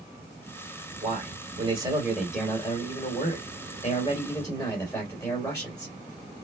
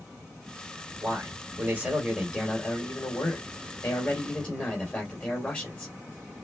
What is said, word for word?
Why? When they settle here, they dare not utter even a word. They are ready even to deny the fact that they are Russians.